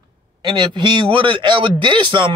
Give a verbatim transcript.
And if he would have ever did something